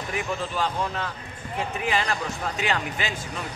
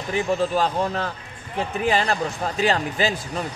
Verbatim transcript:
τρίποντο του αγώνα και τρία ένα μπροστά, τρία μηδέν, συγγνώμη,